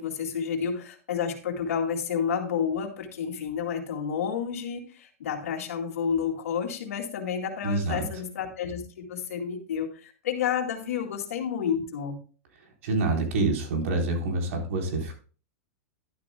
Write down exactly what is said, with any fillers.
você sugeriu, mas acho que Portugal vai ser uma boa, porque, enfim, não é tão longe, dá pra achar um voo low cost, mas também dá pra usar essas Exato. estratégias que você me deu. Obrigada, viu, gostei muito. De nada, que isso, foi um prazer conversar com você. Fico